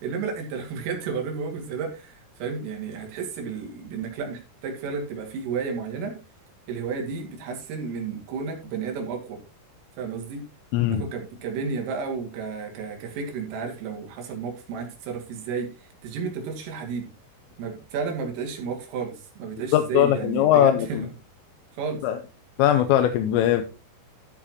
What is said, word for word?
انما لا، انت لو بجد مريت بموقف زي ده، فاهم يعني، هتحس بال... بانك لا محتاج فعلا تبقى في هوايه معينه. الهوايه دي بتحسن من كونك بني ادم اقوى. فاهم قصدي؟ اكو امم. ك- كبنيه بقى، وك ك... كفكر. انت عارف لو حصل موقف معين تتصرف فيه ازاي. انت الجيم انت بتقعد تشيل حديد، ما ب- فعلا ما بتعيش مواقف خالص، ما بتعيش بالظبط اه، ازاي لكن يعني هو بجد. خالص. فاهمك اه، لكن